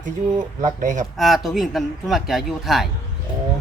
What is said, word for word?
ที่อยู่หลักใดครับอ่าตัววิ่งนั่นส่วนมากจะอยู่ท้ายโอ้